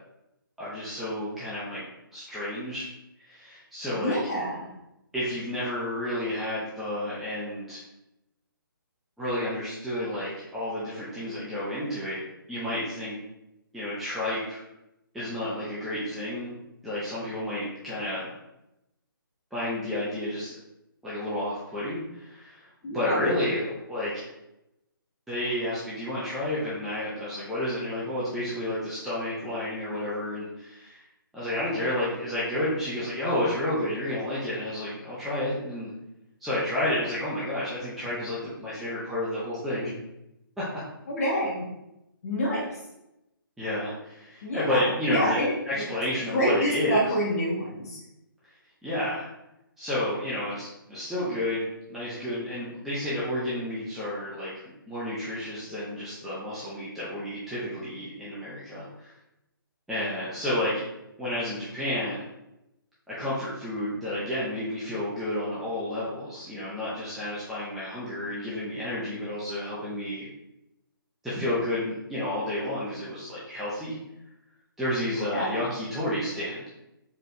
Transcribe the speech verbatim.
are just so kind of like strange. So like if you've never really had pho and really understood like all the different things that go into it, you might think, you know, tripe is not like a great thing. Like some people might kind of find the idea just like a little off-putting, but Right. really like they asked me, "Do you want tripe?" And I, I was like, "What is it?" And they're like, "Well, it's basically like the stomach lining or whatever." And I was like, "I don't care. Like, is that good?" And she goes like, "Oh, it's real good. You're gonna like it." And I was like, "I'll try it." And so I tried it, and I was like, "Oh my gosh, I think tripe is like the, my favorite part of the whole thing." Oh, dang. Nice. Yeah, uh, but Yeah, you know yeah, the and it's explanation of what great it is. discovering new ones. Yeah. So you know it's, it's still good, nice, good, and they say the organ meats are like more nutritious than just the muscle meat that we typically eat in America. And so like when I was in Japan, a comfort food that again made me feel good on all levels, you know, not just satisfying my hunger and giving me energy, but also helping me to feel good, you know, all day long because it was like healthy. There was these uh, Yeah. yakitori stand,